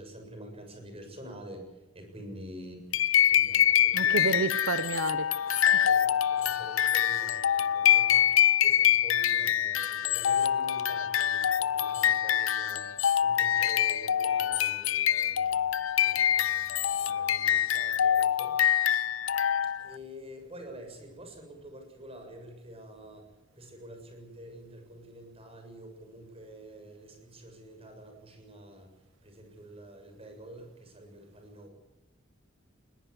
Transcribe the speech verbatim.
c'è sempre mancanza di personale e quindi anche per risparmiare. E poi vabbè sì, il posto è molto particolare perché ha queste colazioni inter- intercontinentali o comunque le sliziosità dalla cucina, per esempio il, il bagel, che sarebbe il panino